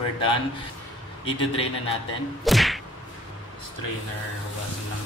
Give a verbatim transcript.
We're done. I-drain na natin. Strainer, hugasan lang